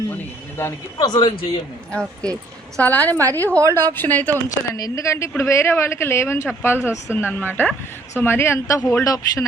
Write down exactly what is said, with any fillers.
దానికి అసలు ఏం చెయ్యము. ఓకే, సో అలానే మరీ హోల్డ్ ఆప్షన్ అయితే ఉంచరండి, ఎందుకంటే ఇప్పుడు వేరే వాళ్ళకి లేవని చెప్పాల్సి వస్తుంది అనమాట. సో మరీ అంత హోల్డ్ ఆప్షన్